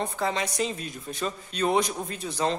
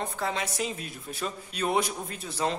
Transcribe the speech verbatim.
Não ficar mais sem vídeo, fechou? E hoje o videozão